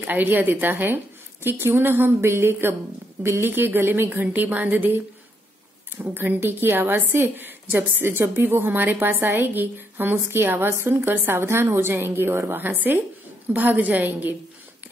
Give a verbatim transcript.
Idea देता है कि क्यों ना हम बिल्ली का बिल्ली के गले में घंटी बांध दे। घंटी की आवाज से जब जब भी वो हमारे पास आएगी हम उसकी आवाज सुनकर सावधान हो जाएंगे और वहां से भाग जाएंगे।